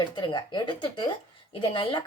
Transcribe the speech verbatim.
எடுத்துருங்க. எடுத்துட்டு இதை நல்லா